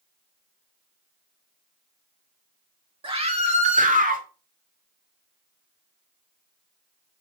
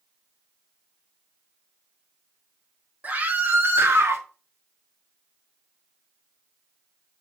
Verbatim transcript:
(no speech)